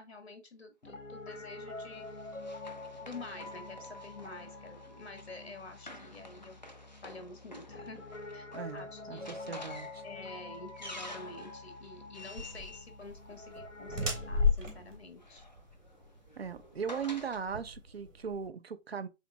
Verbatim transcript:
realmente do, do, do desejo de do mais, né? Quero saber mais, quero, mas é, eu acho que aí eu, falhamos muito. É, acho que é integralmente e, e não sei se vamos conseguir consertar, sinceramente. É, eu ainda acho que, que, o, que o,